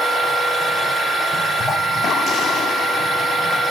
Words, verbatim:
(no speech)